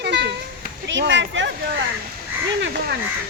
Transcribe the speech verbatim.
ફ્રીમાં છે જોવાનું ફ્રીમાં જોવાનું છે